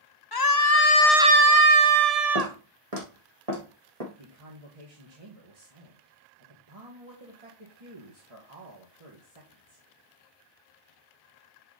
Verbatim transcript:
The convocation chamber was silent, like a bomb with an effective fuse for all of thirty seconds.